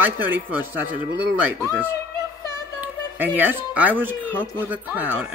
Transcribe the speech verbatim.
July thirty-first starts a little late with this. And yes, I was Coco the Clown.